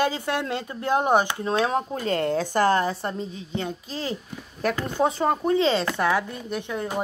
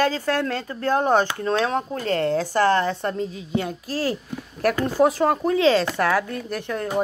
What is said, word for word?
de fermento biológico, não é uma colher. Essa, essa medidinha aqui, que é como se fosse uma colher, sabe? Deixa eu olhar.